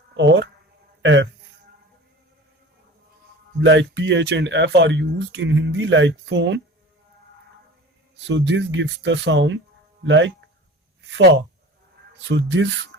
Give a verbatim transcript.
or F. Like P, H and F are used in Hindi like phone. So this gives the sound like fa. So this